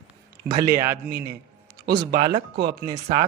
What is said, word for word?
भले आदमी ने उस बालक को अपने साथ